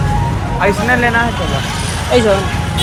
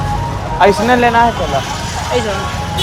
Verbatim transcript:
ऐसने लेना है थोड़ा ऐसा